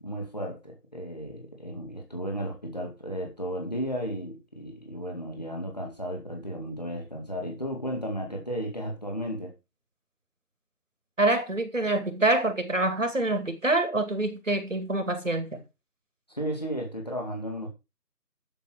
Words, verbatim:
muy fuerte. Eh, en- estuve en el hospital eh, todo el día y, y- y bueno, llegando cansado y prácticamente voy a descansar. Y tú, cuéntame, ¿a qué te dedicas actualmente? Ahora, ¿estuviste en el hospital porque trabajás en el hospital o tuviste que ir como paciente? Sí, sí, estoy trabajando en un